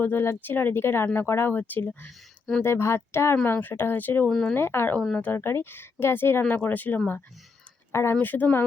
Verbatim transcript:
রোদও লাগছিল আর এদিকে রান্না করাও হচ্ছিল। তাই ভাতটা আর মাংসটা হয়েছিল উনুনে আর অন্য তরকারি গ্যাসেই রান্না করেছিল মা। আর আমি শুধু মাংস